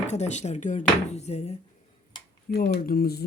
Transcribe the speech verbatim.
Arkadaşlar gördüğünüz üzere yoğurdumuzu